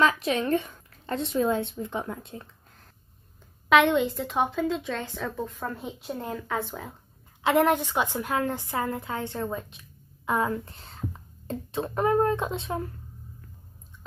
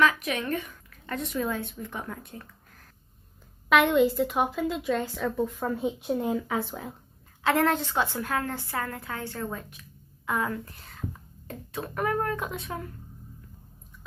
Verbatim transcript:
Matching. I just realised we've got matching. By the way, the top and the dress are both from H and M as well. And then I just got some hand sanitizer, which um, I don't remember where I got this from.